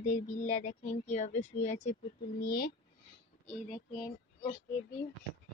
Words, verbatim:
এদের বিল্লা দেখেন কিভাবে শুয়ে আছে পুতুল নিয়ে। এই দেখেন ওকে